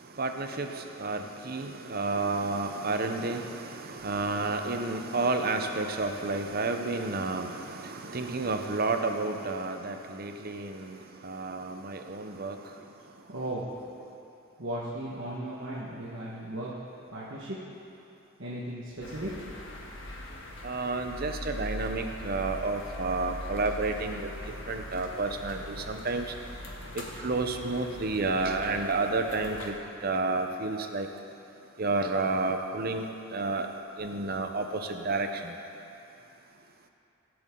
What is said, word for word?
Partnerships are key, uh, aren't they? Uh, in all aspects of life. I have been uh, thinking of a lot about uh, that lately in uh, my own work. Oh, what's been on your mind regarding work partnership? Anything specific? Uh, just a dynamic uh, of uh, collaborating with different uh, personalities. Sometimes it flows smoothly, uh, and other times it uh, feels like you're uh, pulling uh, in uh, opposite direction.